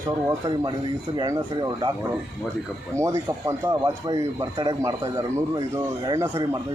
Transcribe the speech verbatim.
ಅವರು ಹೋದ ಸರಿ ಮಾಡಿದ್ರು, ಈ ಸರಿ ಎರಡನೇ ಸರಿ ಅವರು doctor Modi cup Modi cup ಅಂತ ವಾಜಪೇಯಿ ಬರ್ತಡೇಗೆ ಮಾಡ್ತಾ ಇದ್ದಾರೆ. ನೂರು ಇದು ಎರಡನೇ ಸರಿ ಮಾಡ್ತಾ